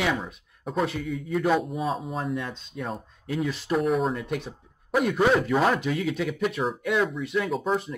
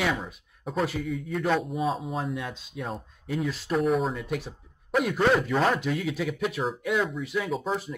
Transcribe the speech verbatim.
cameras. Of course, you you don't want one that's, you know, in your store and it takes a. Well, you could if you wanted to. You could take a picture of every single person that